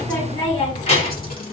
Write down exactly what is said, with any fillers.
Play again.